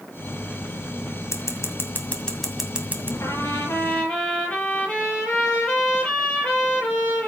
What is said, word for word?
(no speech)